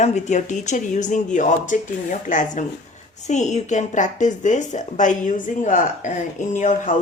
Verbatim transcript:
with your teacher using the object in your classroom. See, you can practice this by using uh, uh, in your house.